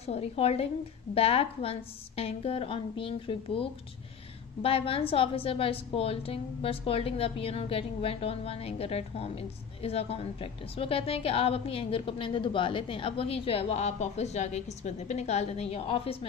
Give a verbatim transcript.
sorry, holding back one's anger on being rebuked by one's officer by scolding by scolding the peon or getting vent on one anger at home is, is a common practice. वो कहते हैं कि आप अपनी anger को अपने अंदर दबा लेते हैं, अब वही जो है वो आप ऑफिस जाके किसी बंदे पे निकाल देते हैं या ऑफिस में